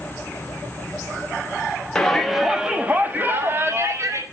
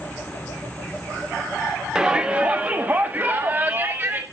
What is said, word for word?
(no speech)